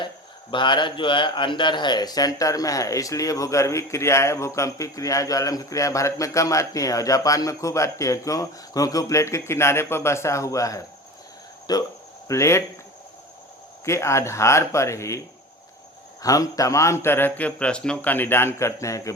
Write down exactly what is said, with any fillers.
भारत जो है अंदर है, सेंटर में है, इसलिए भूगर्भीय क्रियाएं, भूकंपीय क्रियाएं, ज्वालामुखी क्रियाएं भारत में कम आती हैं और जापान में खूब आती है। क्यों? क्योंकि वो प्लेट के किनारे पर बसा हुआ है। तो प्लेट के आधार पर ही हम तमाम तरह के प्रश्नों का निदान करते हैं कि